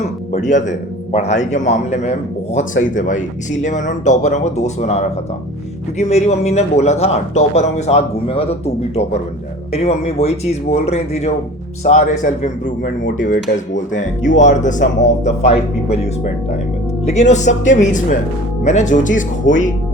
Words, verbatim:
बढ़िया थे, पढ़ाई के मामले में बहुत सही थे भाई, इसीलिए मैंने उन टॉपरों को दोस्त बना रखा था। क्योंकि मेरी मम्मी ने बोला था टॉपरों के साथ घूमेगा तो तू भी टॉपर बन जाएगा। मेरी मम्मी वही चीज़ बोल रही थी जो सारे सेल्फ इम्प्रूवमेंट मोटिवेटर्स बोलते हैं, you are the some of the five people you spend time with. लेकिन उस सब के बीच में मैंने जो चीज़ खोई